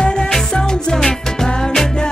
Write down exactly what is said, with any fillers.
(no speech)